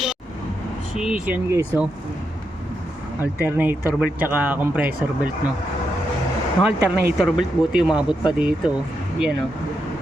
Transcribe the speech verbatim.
Sheesh, yan guys, oh. Alternator belt tsaka compressor belt, no. Yung alternator belt buti umabot pa dito, oh. Yan, oh.